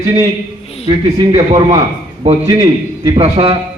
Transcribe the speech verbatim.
চিনি কীর্তি সিং দেববর্মা ব চিনি টিপ্রাসা